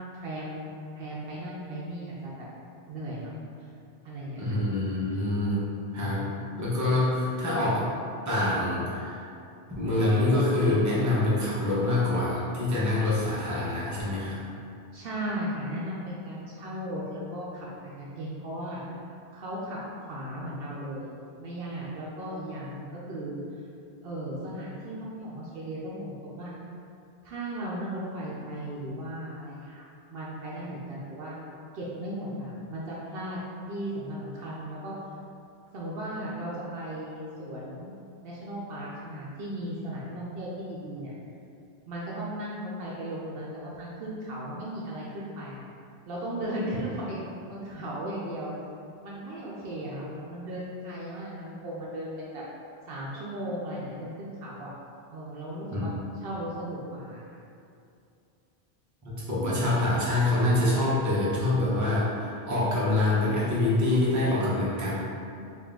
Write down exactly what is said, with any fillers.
แคร์แคร์ไอ้นั่นไอ้นี่อาจจะแบบเหนื่อยเนาะอะไรอย่างเงี้ยอืมครับแล้วก็ถ้าออกต่างเมืองนี่ก็คือแนะนำเป็นขับรถมากกว่าที่จะนั่งรถสาธารณะใช่ไหมครับใช่ค่ะแนะนำเป็นการเช่ารถแล้วก็ขับไปกันเองเพราะว่าเขาขับขวาเหมือนเราเลยไม่ยากแล้วก็อีกอย่างหนึ่งก็คือเออสถานที่ท่องเที่ยวของออสเตรเลียต้องบอกตรงว่าถ้าเรานั่งรถไฟไปหรือว่าอะไรเงี้ยค่ะมันไปได้เหมือนกันแต่ว่าเก็บไม่หมดอ่ะมันจะพลาดที่สำคัญสำคัญแล้วก็สมมุติว่าเราจะไปสวน National Park ใช่ไหมคะที่มีสถานที่ท่องเที่ยวที่ดีๆเนี่ย มันก็ต้องนั่งรถไฟไปลงตรงนั้นแล้วก็ทางขึ้นเขาไม่มีอะไรขึ้นไปเราต้องเดินขึ้นไปบนเขาอย่างเดียวมันไม่โอเคอะค่ะมันมันเดินไกลมากนะคุณพงษ์มันเดินเป็นแบบสามชั่วโมงอะไรอย่างเงี้ยเดินขึ้นเขาอ่ะเออเรารู้สึกว่าเช่ารถสะดวกกว่าค่ะผมว่าชาวต่างชาติเขาน่าจะชอบเดินชอบแบบว่าออกกำลังเป็นแอคทิวิตี้ที่ได้ออกกำลังกาย